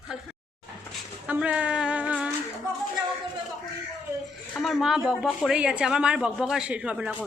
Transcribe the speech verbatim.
আমরা আমার মা বক বক করেই যাচ্ছে, আমার মায়ের বক বকা শেষ হবে না।